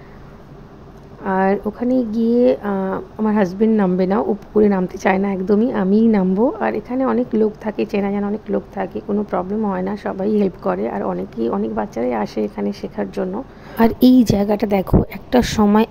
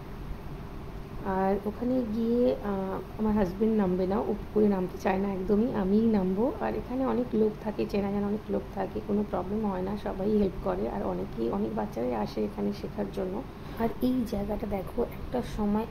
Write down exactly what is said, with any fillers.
আর ওখানে গিয়ে আমার হাজবেন্ড নামবে না, ও পুকুরে নামতে চায় না একদমই, আমিই নামবো। আর এখানে অনেক লোক থাকে, চেনা জানা অনেক লোক থাকে, কোনো প্রবলেম হয় না, সবাই হেল্প করে। আর অনেকেই অনেক বাচ্চারাই আসে এখানে শেখার জন্য। আর এই জায়গাটা দেখো, একটা সময়